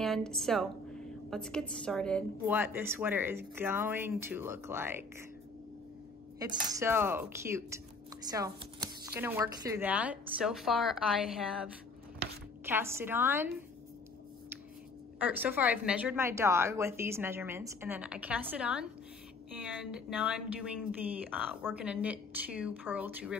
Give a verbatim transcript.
And so let's get started. What this sweater is going to look like. It's so cute. So I'm gonna work through that. So far I have cast it on, or so far I've measured my dog with these measurements, and then I cast it on, and now I'm doing the uh, we're gonna knit two, purl two, ribbon